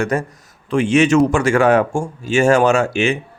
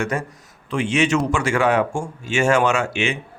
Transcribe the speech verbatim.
लेते हैं। तो ये जो ऊपर दिख रहा है आपको, ये है हमारा ए,